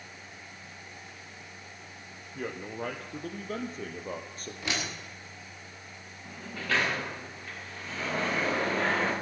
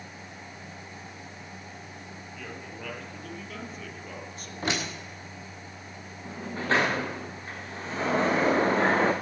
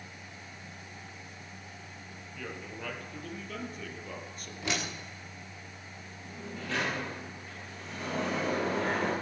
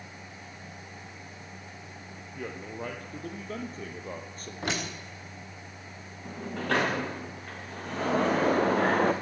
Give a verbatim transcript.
You have no right to believe anything about something.